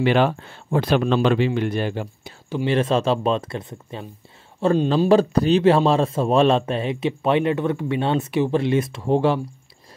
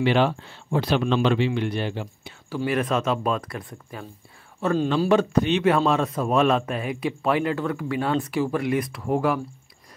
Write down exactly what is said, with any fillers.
मेरा WhatsApp number भी मिल जाएगा, तो मेरे साथ आप बात कर सकते हैं। और नंबर थ्री पे हमारा सवाल आता है कि पाई नेटवर्क बिनांस के ऊपर लिस्ट होगा।